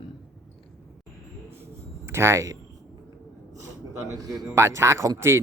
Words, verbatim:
ใช่ป่าช้าของจีน